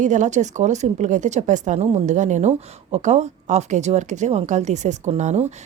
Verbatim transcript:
ఇది ఎలా చేసుకోవాలో సింపుల్గా అయితే చెప్పేస్తాను. ముందుగా నేను ఒక హాఫ్ కేజీ వరకు అయితే వంకాయలు తీసేసుకున్నాను.